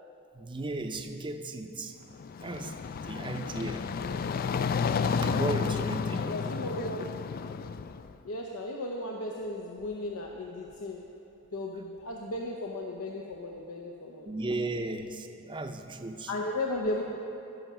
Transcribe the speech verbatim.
Yes, you get it. That's the idea. What would you think? Yes, now if only one person is winning uh, in the team, they will be ask, begging for money, begging for money, begging for money, Yes, that's the truth. and you never be able.